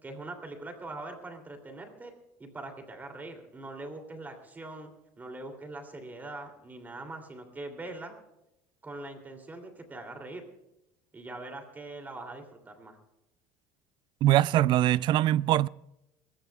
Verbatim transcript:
que es una película que vas a ver para entretenerte y para que te haga reír. No le busques la acción, no le busques la seriedad, ni nada más, sino que vela con la intención de que te haga reír. Y ya verás que la vas a disfrutar más. Voy a hacerlo, de hecho no me importa